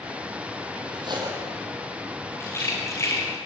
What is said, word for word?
(no speech)